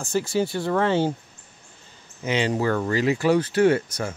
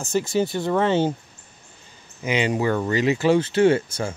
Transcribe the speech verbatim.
Six inches of rain, and we're really close to it, so